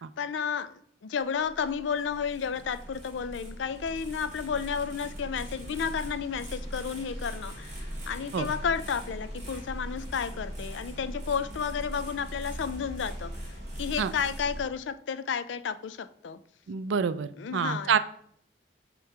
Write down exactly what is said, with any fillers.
हां. पण अ, जेवढं कमी बोलणं होईल, जेवढं तात्पुरतं बोलणं होईल. काही-काही ना आपल्या बोलण्यावरूनच किंवा मेसेज विनाकारणाने मेसेज करून हे करणं आणि हो. तेव्हा कळतं आपल्याला, की पुढचा माणूस काय करते आणि त्यांचे पोस्ट वगैरे बघून आपल्याला समजून जातं, की हे हां. काय-काय करू शकते आणि काय-काय टाकू शकतं. बरोबर. अं, हां. हां. सात